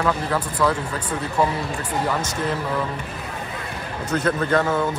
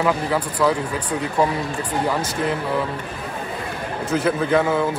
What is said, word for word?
hatten die ganze Zeit, durch Wechsel, die kommen, Wechsel, die anstehen. Ähm, natürlich hätten wir gerne unsere